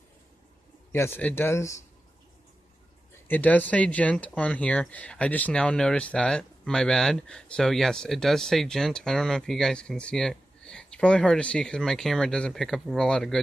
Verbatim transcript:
Yes, it does. It does say Gent on here. I just now noticed that. My bad. So yes, it does say Gent. I don't know if you guys can see it. It's probably hard to see because my camera doesn't pick up a lot of good